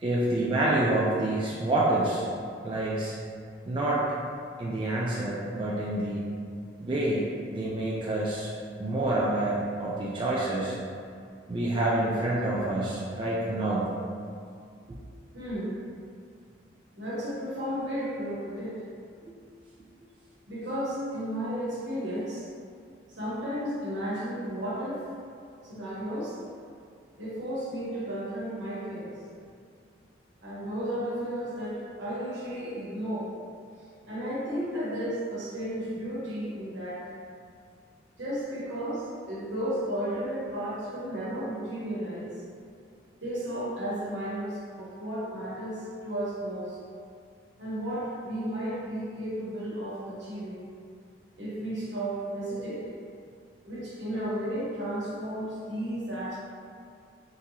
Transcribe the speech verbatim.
if the value of these what ifs lies not in the answer but in the way they make us more aware of the choices we have in front of us right now. Hmm, that's a profound way to put it. Because in my experience, sometimes imagining what if scenarios they force me to confront my fears. And those are the fears that I usually ignore. And I think that there's a strange beauty in that just because it- those alternate paths will never materialize, they serve as reminders of what matters to us most and what we might be capable of achieving if we stop hesitating, which in a way transforms these aspects.